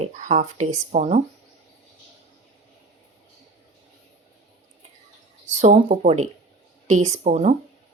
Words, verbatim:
half tea spoon సోంపు పొడి tea spoon,